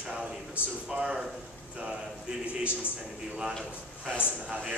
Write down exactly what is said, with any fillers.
neutrality. But so far, the, the indications tend to be a lot of press and hot air.